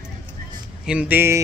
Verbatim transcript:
hindi